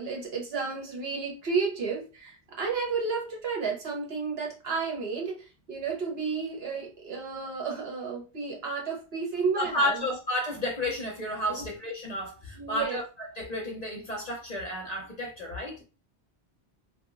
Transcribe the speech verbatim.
It's, it sounds really creative, and I would love to try that. Something that I made, you know, to be uh, uh, uh, be art of piecing my A part house. of part of decoration of your house, decoration of part of Yes, decorating the infrastructure and architecture, right?